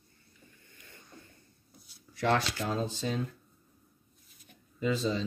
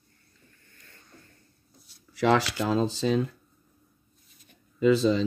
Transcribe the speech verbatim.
Josh Donaldson. There's a